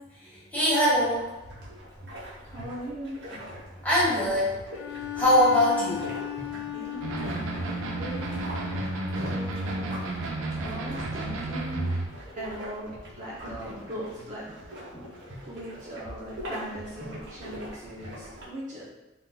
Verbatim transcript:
Hey, hello. How are you? I'm good. How about you? About like uh, those like which uh, like fantasy fiction series which